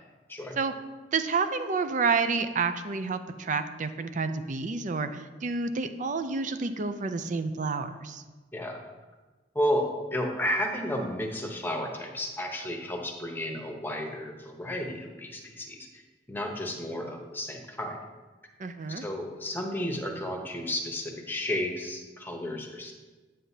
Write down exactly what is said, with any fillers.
Sure. So, does having more variety actually help attract different kinds of bees, or do they all usually go for the same flowers? Well, you know, having a mix of flower types actually helps bring in a wider variety of bee species, not just more of the same kind. Mm-hmm. So some bees are drawn to specific shapes, colors, or